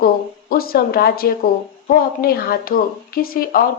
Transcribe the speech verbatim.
को, उस साम्राज्य को वो अपने हाथों किसी और